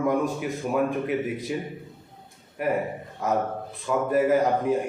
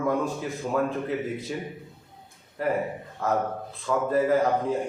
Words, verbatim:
মানুষকে সমান চোখে দেখছেন, হ্যাঁ, আর সব জায়গায় আপনি